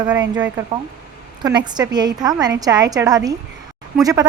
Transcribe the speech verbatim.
वगैरह एंजॉय कर पाऊँ। तो नेक्स्ट स्टेप यही था, मैंने चाय चढ़ा दी। मुझे पता